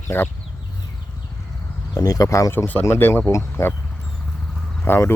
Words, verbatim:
นะครับตอนนี้ก็พามาชมสวนเหมือนเดิมครับผมครับพามาดู